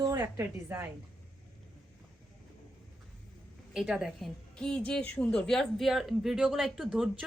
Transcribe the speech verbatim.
সুন্দর একটা ডিজাইন, এটা দেখেন কি যে সুন্দর। ভিডিওগুলো একটু ধৈর্য